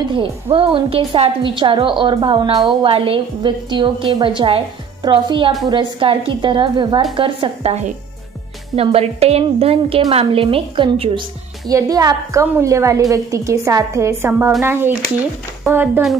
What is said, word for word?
है। वह उनके साथ विचारों और भावनाओं वाले व्यक्तियों के बजाय ट्रॉफी या पुरस्कार की तरह व्यवहार कर सकता है। नंबर टेन, धन के मामले में कंजूस। यदि आप कम मूल्य वाले व्यक्ति के साथ हैं, संभावना है कि वह धन